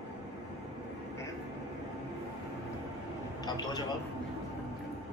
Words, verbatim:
差不多就好。